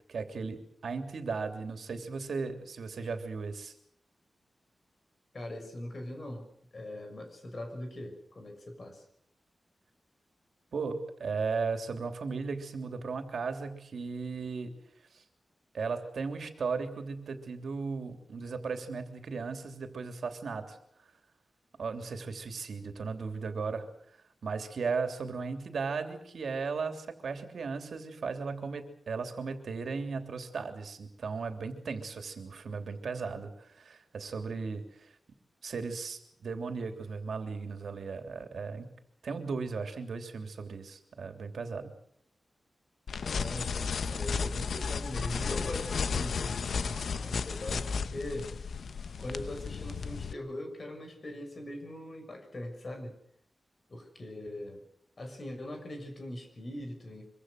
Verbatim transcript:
que é aquele A Entidade. Não sei se você, se você já viu esse. Cara, esse eu nunca vi, não. É, mas você trata do quê? Como é que você passa? Pô, é sobre uma família que se muda para uma casa que ela tem um histórico de ter tido um desaparecimento de crianças e depois assassinato. Ó, não sei se foi suicídio, estou na dúvida agora, mas que é sobre uma entidade que ela sequestra crianças e faz ela come- elas cometerem atrocidades. Então é bem tenso, assim, o filme é bem pesado. É sobre seres demoníacos, mesmo malignos ali. É- é- é- Tem um dois, eu acho, tem dois filmes sobre isso. É bem pesado. Ah, eu, eu gosto de filme de, de terror porque quando eu tô assistindo um filme de terror, eu quero uma experiência mesmo impactante, sabe? Porque, assim, eu não acredito em espírito, em